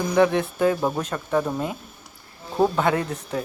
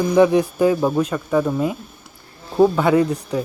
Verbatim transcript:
सुंदर दिसतोय, बघू शकता तुम्ही, खूप भारी दिसतोय.